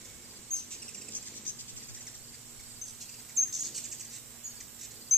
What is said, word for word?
(no speech)